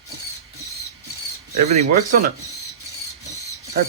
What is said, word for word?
Everything works on it.